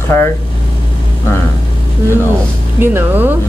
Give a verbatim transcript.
third, uh, you know. You know.